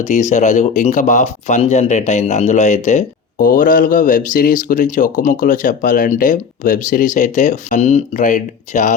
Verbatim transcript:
తీశారు, అది ఇంకా బాగా ఫన్ జనరేట్ అయింది అందులో అయితే. ఓవరాల్గా వెబ్ సిరీస్ గురించి ఒక్క ముక్కలో చెప్పాలంటే వెబ్ సిరీస్ అయితే ఫన్ రైడ్, చాలా